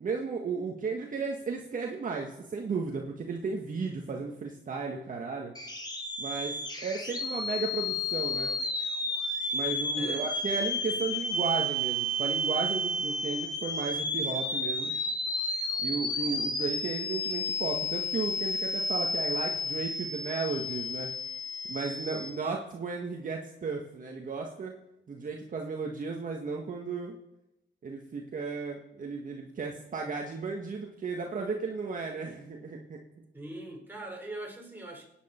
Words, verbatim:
Mesmo o, o Kendrick, ele, ele escreve mais, sem dúvida, porque ele tem vídeo fazendo freestyle, caralho. Mas é sempre uma mega produção, né? Mas o, eu acho que é ali em questão de linguagem mesmo. Tipo, a linguagem do, do Kendrick foi mais hip hop mesmo. E o, o, o Drake é evidentemente pop. Tanto que o Kendrick até fala que I like Drake with the melodies, né? Mas no, not when he gets tough, né? Ele gosta do Drake com as melodias, mas não quando ele fica... Ele, ele quer se pagar de bandido, porque dá pra ver que ele não é, né? Sim, cara, eu acho assim, eu acho